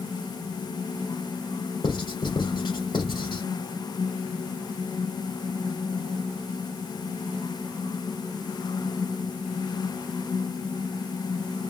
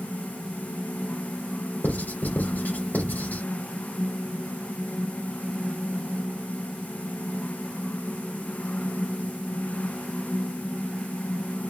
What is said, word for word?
(no speech)